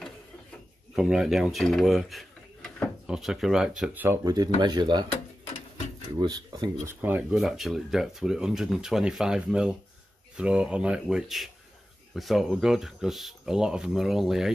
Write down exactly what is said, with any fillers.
come right down to your work. I'll take a right to the top. We did measure that. It was, I think it was quite good actually at depth, with a one hundred twenty-five mil throat on it, which we thought were good, because a lot of them are only eight.